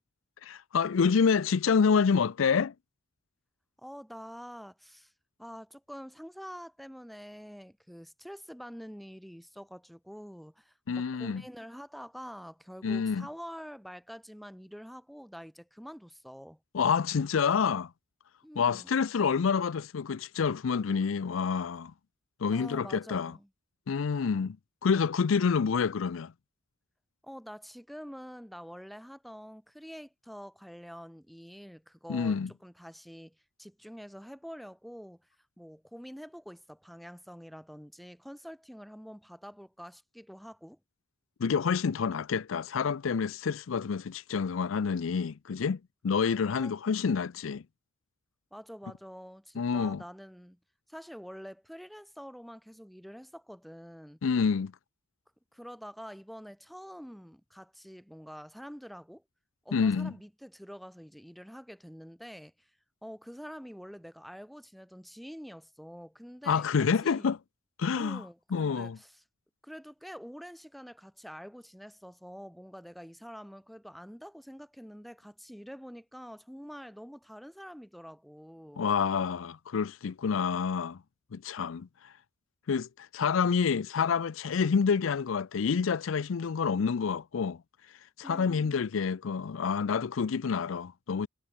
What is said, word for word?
아, 요즘에 직장 생활 좀 어때? 어, 나, 아, 조금 상사 때문에 그 스트레스 받는 일이 있어가지고 막 음, 고민을 하다가 결국 음. 사월 말까지만 일을 하고 나 이제 그만뒀어. 와, 진짜? 와, 음, 스트레스를 얼마나 받았으면 그 직장을 그만두니? 와, 너무 어, 힘들었겠다. 맞아. 음, 그래서 그 뒤로는 뭐 해, 그러면? 어, 나 지금은 나 원래 하던 크리에이터 관련 일 그거 음, 조금 다시 집중해서 해보려고 뭐 고민해보고 있어. 방향성이라든지 컨설팅을 한번 받아볼까 싶기도 하고. 그게 훨씬 더 낫겠다. 사람 때문에 스트레스 받으면서 직장 생활 하느니, 그지? 너 일을 하는 게 어, 훨씬 낫지. 맞아, 맞아. 진짜 어, 나는 사실 원래 프리랜서로만 계속 일을 했었거든. 음, 그, 그러다가 이번에 처음 같이 뭔가 사람들하고 어떤 사람 음, 밑에 들어가서 이제 일을 하게 됐는데, 어, 그 사람이 원래 내가 알고 지내던 지인이었어. 아, 근데 그래? 같이, 어, 근데 어, 그래도 꽤 오랜 시간을 같이 알고 지냈어서 뭔가 내가 이 사람을 그래도 안다고 생각했는데 같이 일해보니까 정말 너무 다른 사람이더라고. 와, 그럴 수도 있구나. 그 참. 그 사람이 사람을 제일 힘들게 하는 것 같아. 일 자체가 힘든 건 없는 것 같고 사람이 음, 힘들게 그, 아 나도 그 기분 알아. 너무.